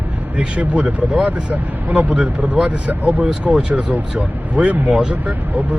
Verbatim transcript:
Якщо і буде продаватися, воно буде продаватися обов'язково через аукціон. Ви можете обов'язково.